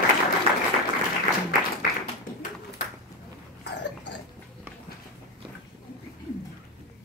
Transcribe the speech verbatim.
(no speech)